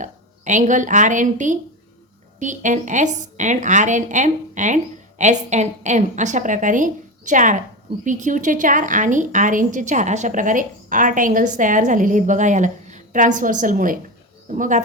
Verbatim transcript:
angle R N T, T N S and R N M and S N M अशा प्रकारे चार P क्यूचे चार आणि are एनचे चार अशा प्रकारे आठ अँगल्स तयार झालेले आहेत बघा याला ट्रान्सव्हर्सलमुळे. मग